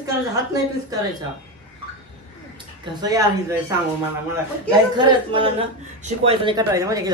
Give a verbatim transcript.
करायचा, हात नाही ट्विस्ट करायचा. कसं यार सांगू मला मला खरंच मला ना शिकवायचं नाही, कटाळायचं माझ्या